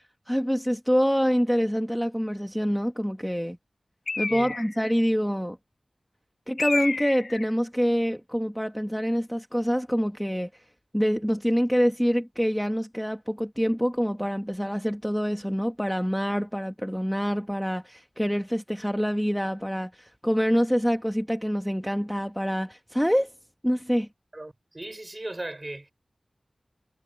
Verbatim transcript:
Ay, pues estuvo interesante la conversación, ¿no? Como que me pongo a Sí, pensar y digo, qué cabrón que tenemos que, como para pensar en estas cosas, como que de- nos tienen que decir que ya nos queda poco tiempo como para empezar a hacer todo eso, ¿no? Para amar, para perdonar, para querer festejar la vida, para comernos esa cosita que nos encanta, para, ¿sabes? No sé. claro. Sí, sí, sí, o sea que